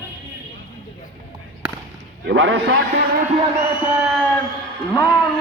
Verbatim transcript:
এবারে শট উঠিয়ে দিয়েছেন লং